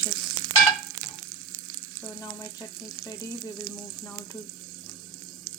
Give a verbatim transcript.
So now my chutney is ready. We will move now to